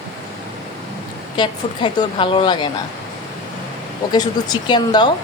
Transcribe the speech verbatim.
cat food খাইতে ওর ভালো লাগে না, ওকে শুধু চিকেন দাও